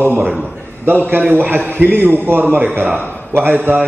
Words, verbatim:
dalkani waxa kaliya uu ka hormari karaa waxay tahay